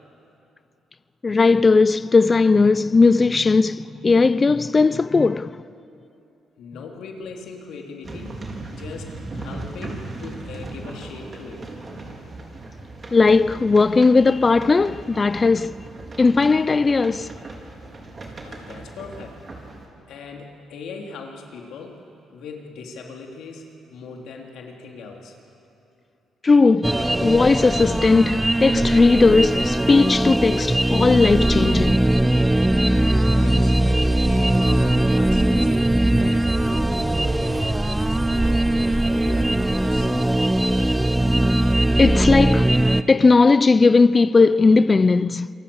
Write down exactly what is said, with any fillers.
Writers, designers, musicians, A I gives them support. Not replacing creativity, just helping to uh, give a shape to it. Like working with a partner that has infinite ideas. That's perfect. And A I helps people with disabilities more than anything else. True, voice assistant, text readers, speech to text, all life changing. Yes, all life changing. And uh, how do you agree on this? It's like technology giving people independence.